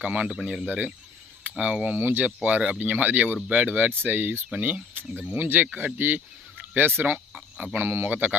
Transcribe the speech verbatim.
Command பண்ணியிருந்தார். உன் மூஞ்சே பார் அப்படிங்கிற மாதிரி ஒரு பேட் வேர்ட்ஸை யூஸ் பண்ணி இந்த மூஞ்சே காட்டி பேசுகிறோம். அப்போ நம்ம முகத்தை